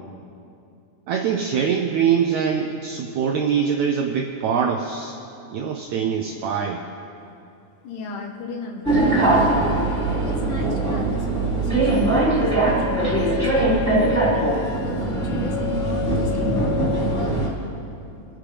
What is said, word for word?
I think sharing dreams and supporting each other is a big part of, you know, staying inspired. Yeah, I couldn't agree more. It's nice to have this Please conversation mind the because it gap between the truly train and the platform. the future isn't just about